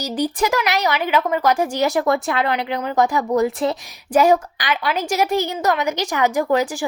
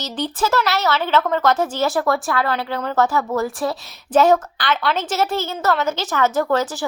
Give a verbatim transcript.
দিচ্ছে তো নাই, অনেক রকমের কথা জিজ্ঞাসা করছে, আরও অনেক রকমের কথা বলছে। যাই হোক, আর অনেক জায়গা থেকে কিন্তু আমাদেরকে সাহায্য করেছে।